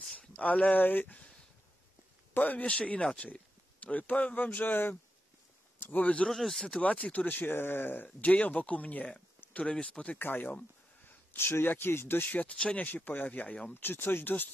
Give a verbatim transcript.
ale powiem jeszcze inaczej. Powiem wam, że wobec różnych sytuacji, które się dzieją wokół mnie, które mnie spotykają, czy jakieś doświadczenia się pojawiają, czy coś